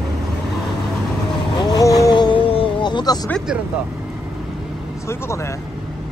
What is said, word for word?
おー、本当は滑ってるんだ。そういうことね。